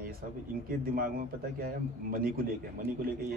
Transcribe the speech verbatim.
ये सब इनके दिमाग में पता क्या है, मनी को लेके मनी को लेके ये